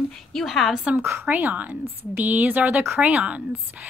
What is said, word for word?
You have some crayons. These are the crayons.